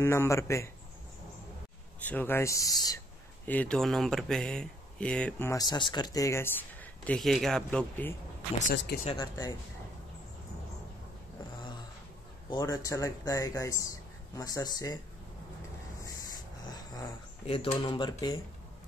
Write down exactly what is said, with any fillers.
Number पे। So guys ये दो नंबर पे है, ये मसाज करते हैं गाइस, देखिएगा आप लोग भी मसाज कैसा करता है, बहुत अच्छा लगता है गाइस मसाज से। ये दो नंबर पे